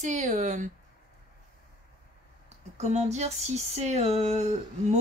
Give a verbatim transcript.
c'est... Euh, comment dire, si c'est euh,